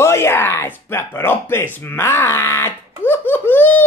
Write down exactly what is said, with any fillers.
Oh yes, Pepperope is mad!